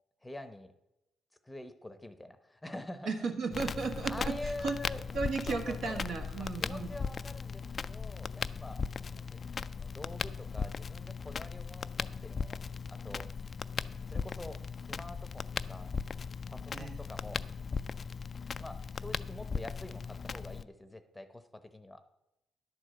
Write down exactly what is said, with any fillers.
部屋に机いっこだけみたいな。ああいう本当に極端な、まあ、気持ちはわかるんですけど、やっぱ道具とか自分がこだわりを持ってるもの、あとそれこそスマートフォンとかパソコンとかも、まあ正直もっと安いもの買った方がいいんですよ、絶対コスパ的には。